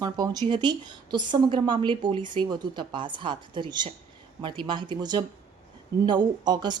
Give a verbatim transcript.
પણ પહોંચી હતી, તો સમગ્ર મામલે પોલીસે વધુ તપાસ હાથ ધરી છે. મળતી માહિતી મુજબ નવ ઓગસ્ટ